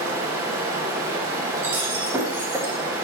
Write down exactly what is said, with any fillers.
(no speech)